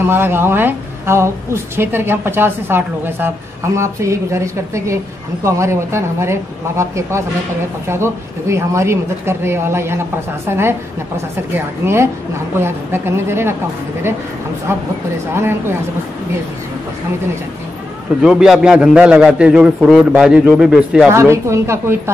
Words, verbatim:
हमारा गांव है और उस क्षेत्र के हम पचास से साठ लोग हैं साहब। हम आपसे यही गुजारिश करते हैं कि हमको हमारे वतन, हमारे माँ बाप के पास हमें परिवार पहुँचा दो, क्योंकि हमारी मदद करने वाला यहाँ ना प्रशासन है, ना प्रशासन के आदमी है, ना हमको यहाँ धंधा करने दे रहे, ना काम करने दे रहे। हम साहब बहुत परेशान हैं, हमको यहाँ से बस भेज दीजिए, बस हम इतने चाहते हैं। तो जो भी आप यहाँ धंधा लगाते हैं, जो भी फ्रूट भाजी जो भी बेचते हैं आप लोग, तो इनका कोई